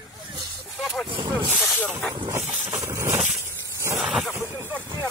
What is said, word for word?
восемьсот первый. восемьсот первый.